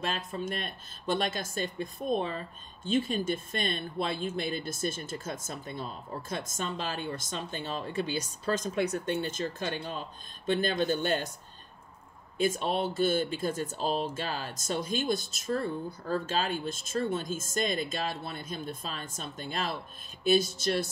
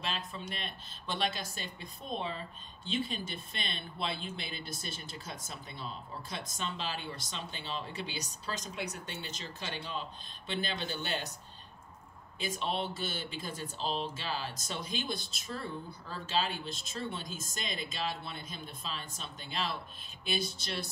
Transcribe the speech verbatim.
back from that. But like I said before, you can defend why you made a decision to cut something off or cut somebody or something off. It could be a person, place, a thing that you're cutting off. But nevertheless, it's all good because it's all God. So he was true, or God, he was true when he said that God wanted him to find something out. It's just